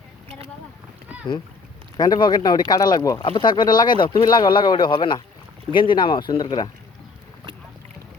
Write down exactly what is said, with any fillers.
হুম প্যান্টের পকেট না ওটি কাটা লাগবো। আবার থাকবে ওটা লাগাই দাও, তুমি লাগাও লাগাও, ওটা হবে না। গেঞ্জি নামাও সুন্দর করে।